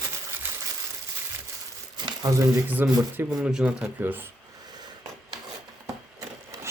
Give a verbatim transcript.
Az önceki zımbırtıyı bunun ucuna takıyoruz.